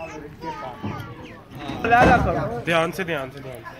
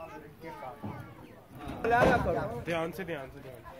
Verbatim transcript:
ध्यान से ध्यान से ध्यान से